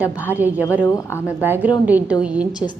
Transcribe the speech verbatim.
భర్త భార్య ఎవరో, ఆమె బ్యాక్గ్రౌండ్ ఏంటో, ఏం చేస్తుందో